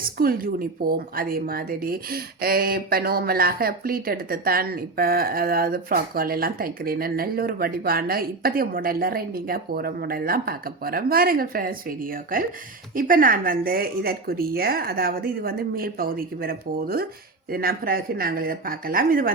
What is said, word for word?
School uniform அதே மாதிரி இப்போ நார்மலாக ப்ளீட் எடுத்து தான் இப்போ அதாவது ஃப்ராக்குகள் எல்லாம் தைக்கிறேன்னு நல்ல ஒரு வடிவான இப்போதைய மாடலில் ரெண்டிங்காக போகிற மாடல்லாம் பார்க்க போகிறேன். வாருங்கள் ஃப்ரெண்ட்ஸ் வீடியோக்கள். இப்போ நான் வந்து இதற்குரிய அதாவது இது வந்து மேல் பகுதிக்கு வரப்போகுது. இது நான் பிறகு நாங்கள் இதை பார்க்கலாம். இது